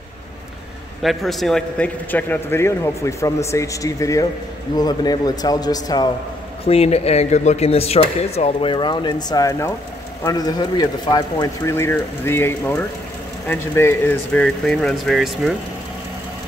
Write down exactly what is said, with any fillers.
And I'd personally like to thank you for checking out the video, and hopefully from this H D video, you will have been able to tell just how clean and good looking this truck is all the way around, inside and out. Under the hood, we have the five point three liter V eight motor. Engine bay is very clean, runs very smooth.